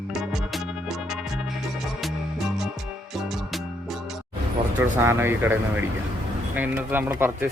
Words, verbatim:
കുറച്ചുകൂടെ സാധനം ഈ കടയിൽ നിന്ന് മേടിക്കാം. ഇന്നത്തെ നമ്മുടെ പർച്ചേസ്